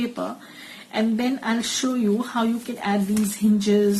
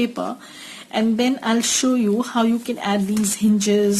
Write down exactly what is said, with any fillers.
paper, and then I'll show you how you can add these hinges